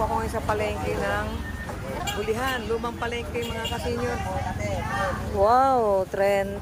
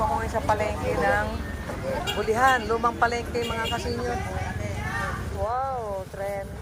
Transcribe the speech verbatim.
Ako ngayon sa palengke ng Bulihan, lumang palengke mga kasinyo. Wow, trend.